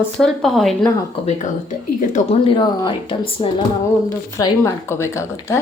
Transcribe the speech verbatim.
ಸ್ವಲ್ಪ ಆಯಿಲ್ನ ಹಾಕ್ಕೋಬೇಕಾಗುತ್ತೆ. ಈಗ ತೊಗೊಂಡಿರೋ ಐಟಮ್ಸ್ನೆಲ್ಲ ನಾವು ಒಂದು ಫ್ರೈ ಮಾಡ್ಕೋಬೇಕಾಗುತ್ತೆ.